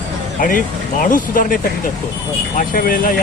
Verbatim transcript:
आणि माणूस सुधारण्यासाठी नसतो. अशा वेळेला